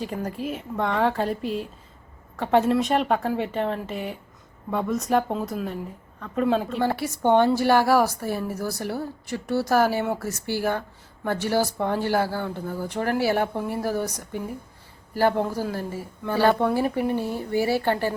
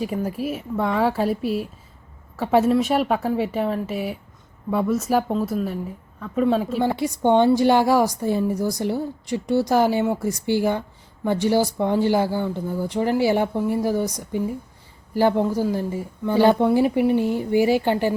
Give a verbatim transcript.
కిందకి బాగా కలిపి ఒక పది నిమిషాలు పక్కన పెట్టామంటే బబుల్స్లా పొంగుతుందండి. అప్పుడు మనకి మనకి స్పాంజ్ లాగా వస్తాయండి దోశలు. చుట్టూతానేమో క్రిస్పీగా, మధ్యలో స్పాంజ్ లాగా ఉంటుంది. చూడండి ఎలా పొంగిందో దోశ పిండి, ఇలా పొంగుతుందండి. ఇలా పొంగిన పిండిని వేరే కంటైనర్